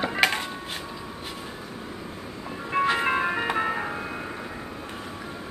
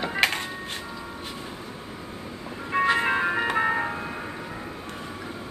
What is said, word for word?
(no speech)